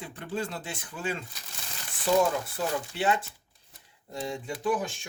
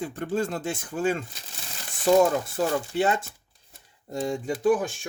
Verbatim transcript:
приблизно десь хвилин сорок-сорок п'ять для того, щоб